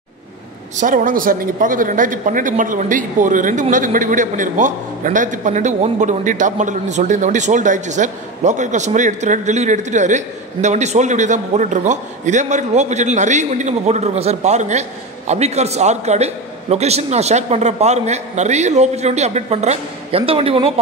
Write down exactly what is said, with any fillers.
Sir வணக்கம் sir, நீங்கள் பார்க்குறது ரெண்டாயிரத்தி பன்னெண்டு மாடல் வண்டி. இப்போ ஒரு ரெண்டு மணி நேரத்துக்கு முன்னாடி வீடியோ பண்ணியிருப்போம். ரெண்டாயிரத்தி பன்னெண்டு ஓன் போர்டு வண்டி, டாப் மாடல் வண்டி சொல்லிட்டு இந்த வண்டி சோல்டு ஆயிடுச்சு சார். லோக்கல் கஸ்டமரே எடுத்துகிட்டு டெலிவரி எடுத்துட்டாரு. இந்த வண்டி சோல்டு வண்டி தான் போட்டுட்ருக்கோம். இதே மாதிரி லோ பட்ஜெட்டில் நிறைய வண்டி நம்ம போட்டுட்ருக்கோம் சார். பாருங்கள், அபிகார்ஸ் ஆர்காடு லொக்கேஷன் நான் ஷேர் பண்ணுறேன். பாருங்கள், நிறைய லோ பட்ஜெட் வண்டி அப்டேட் பண்ணுறேன். எந்த வண்டி வேணுமோ